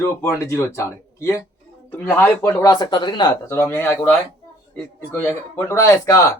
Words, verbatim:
zero point zero चार ये तुम यहाँ भी पॉइंट उड़ा सकता था ना, तो चलो हम यहाँ आके उड़ाए, इसको पॉइंट उड़ाए इसका